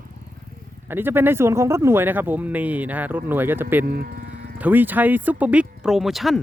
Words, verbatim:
อันนี้จะเป็นในส่วนของรถหน่วยนะครับผมนี่นะฮะรถหน่วยก็จะเป็นทวีชัยซุปเปอร์บิ๊กโปรโมชั่น